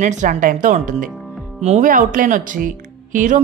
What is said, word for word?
Minutes run టైంతో ఉంటుంది. Movie outline వచ్చి hero